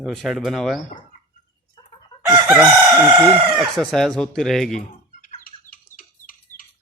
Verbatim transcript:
और शेड बना हुआ है। इस तरह इनकी एक्सरसाइज होती रहेगी।